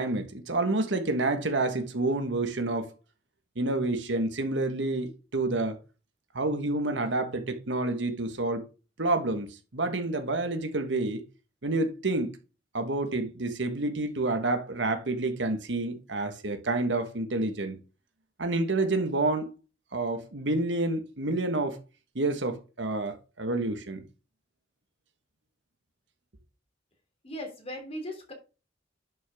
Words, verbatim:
climates. It's almost like a nature has its own version of innovation, similarly to the how human adapt the technology to solve problems. But in the biological way, when you think about it, this ability to adapt rapidly can see as a kind of intelligence, an intelligent born of billion million of years of uh, evolution. Yes, when we just